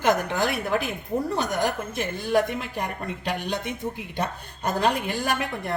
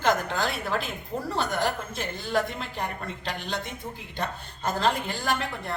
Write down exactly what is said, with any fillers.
இருக்காதுன்றாரு. இந்த வாட்டி என் பொண்ணு வந்ததால் கொஞ்சம் எல்லாத்தையுமே கேரி பண்ணிக்கிட்டா, எல்லாத்தையும் தூக்கிக்கிட்டா. அதனால எல்லாமே கொஞ்சம்